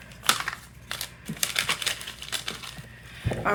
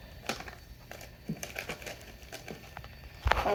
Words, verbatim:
(no speech)